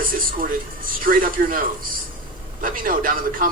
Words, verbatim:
It's squirted straight up your nose. Let me know down in the comments.